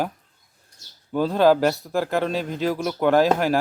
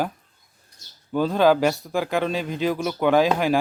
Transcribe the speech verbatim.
বন্ধুরা ব্যস্ততার কারণে ভিডিওগুলো করাই হয় না।